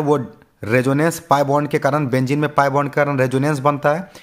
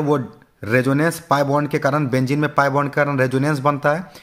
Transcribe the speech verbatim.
वो resonance pi bond के कारण बेंजीन में पाई बॉन्ड के कारण रेजोनेंस बनता है।